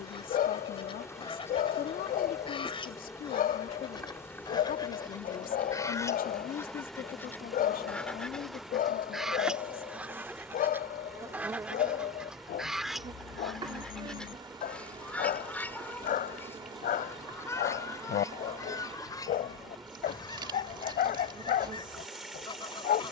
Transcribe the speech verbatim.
movies felt more reckless. But it often becomes obscure and trivial. The happiness lingers, and one should use this difficult digression only with the technique of awareness.